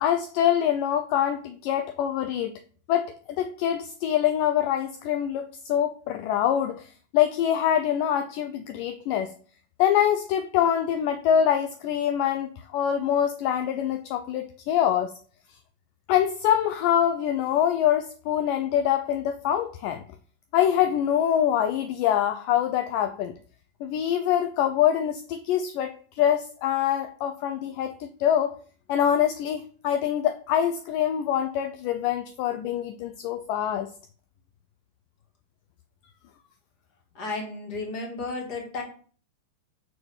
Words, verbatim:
I still, you know, can't get over it. But the kid stealing our ice cream looked so proud, like he had, you know, achieved greatness. Then I stepped on the metal ice cream and almost landed in a chocolate chaos. And somehow, you know, your spoon ended up in the fountain. I had no idea how that happened. We were covered in a sticky sweat dress and, uh, from the head to toe, and honestly, I think the ice cream wanted revenge for being eaten so fast. And remember the time